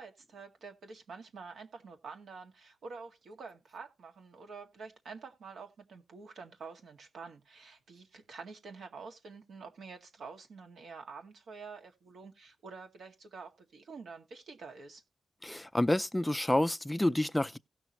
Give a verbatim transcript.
Arbeitstag, da will ich manchmal einfach nur wandern oder auch Yoga im Park machen oder vielleicht einfach mal auch mit einem Buch dann draußen entspannen. Wie f- kann ich denn herausfinden, ob mir jetzt draußen dann eher Abenteuer, Erholung oder vielleicht sogar auch Bewegung dann wichtiger ist? Am besten du schaust, wie du dich nach